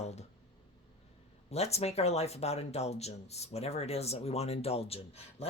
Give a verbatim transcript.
Let's make our life about indulgence, whatever it is that we want to indulge in. Let's